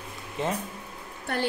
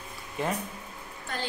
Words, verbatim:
क्या?